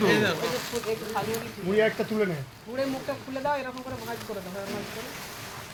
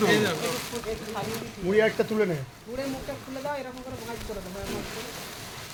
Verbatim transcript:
মুড়ি একটা তুলে নেয়, মুড়ে মুখটা খুলে দাও, এরকম করে ভাঁজ করে দাও, ভাঁজ করে